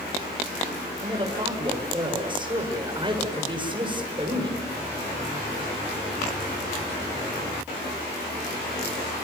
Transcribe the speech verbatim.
I never thought of an arrow or Sylvia either could be so spinny.